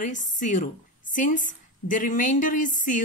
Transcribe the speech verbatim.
is zero. Since the remainder is zero,